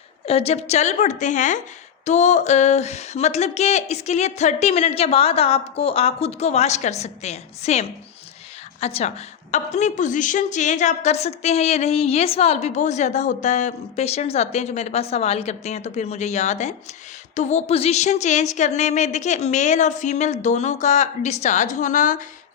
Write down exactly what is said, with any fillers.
जब चल पड़ते हैं तो आ, मतलब कि इसके लिए थर्टी मिनट के बाद आपको आप खुद को वॉश कर सकते हैं सेम। अच्छा, अपनी पोजीशन चेंज आप कर सकते हैं या नहीं, ये सवाल भी बहुत ज़्यादा होता है। पेशेंट्स आते हैं जो मेरे पास सवाल करते हैं, तो फिर मुझे याद है तो वो पोजीशन चेंज करने में देखिए मेल और फीमेल दोनों का डिस्चार्ज होना